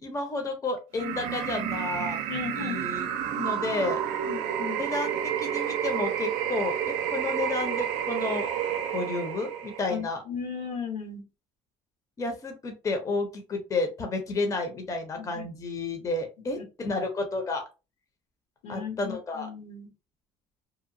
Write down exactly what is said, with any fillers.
今ほどこう円高じゃないので、値段的に見ても結構えこの値段でこのボリュームみたいな、安くて大きくて食べきれないみたいな感じでえってなることがあったのが